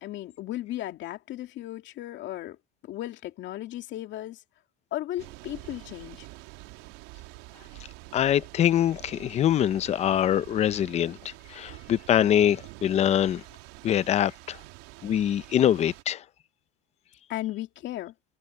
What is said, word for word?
I mean, will we adapt to the future, or will technology save us, or will people change? I think humans are resilient. We panic, we learn, we adapt, we innovate. And we care.